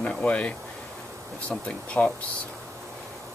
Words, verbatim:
That way, if something pops